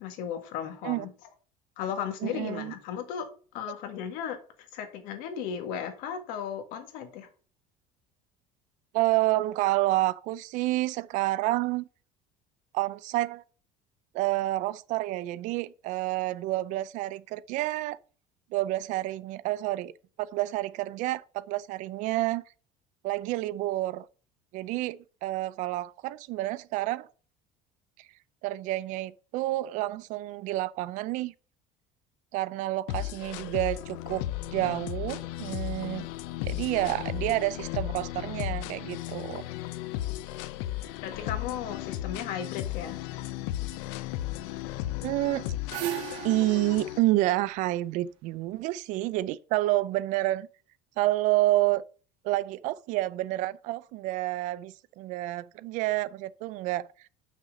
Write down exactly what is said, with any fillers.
masih work from home. Mhm. Kalau kamu sendiri gimana? Mhm. Kamu tuh, eee, kerjanya settingannya di W F H atau onsite ya? Mmm, kalau aku sih sekarang onsite, eee, roster ya. Jadi, eee, dua belas hari kerja, dua belas harinya eh, sorry, empat belas hari kerja, empat belas harinya lagi libur. Jadi, eee, kalau aku kan sebenarnya sekarang kerjanya itu langsung di lapangan nih, karena lokasinya juga cukup jauh, mmm, jadi ya dia ada sistem rosternya kayak gitu. Berarti kamu sistemnya hybrid ya? Mmm, i enggak hybrid juga sih. Jadi kalau beneran kalau lagi off ya beneran off, nggak bis nggak kerja, maksudnya tuh nggak